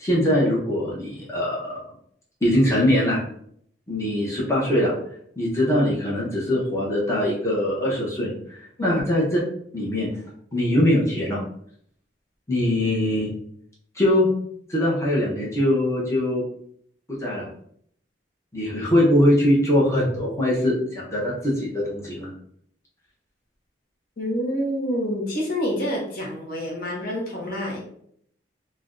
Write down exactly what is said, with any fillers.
现在如果你呃已经成年了，你十八岁了，你知道你可能只是活得到一个二十岁，那在这里面，你有没有钱哦？你就知道还有两年就就不在了，你会不会去做很多坏事，想得到自己的同情呢？嗯，其实你这个讲我也蛮认同啦，